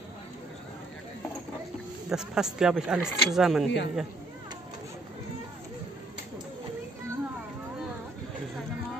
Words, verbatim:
Das passt, glaube ich, alles zusammen ja. hier.